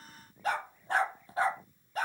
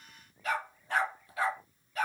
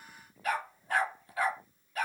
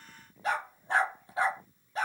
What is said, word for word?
(no speech)